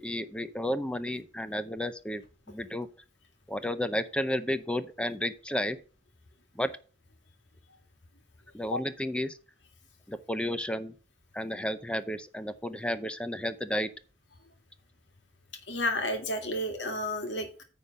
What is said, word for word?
we, we earn money and as well as we we do whatever the lifestyle will be good and rich life. But the only thing is the pollution and the health habits and the food habits and the health diet. Yeah, exactly. Uh, like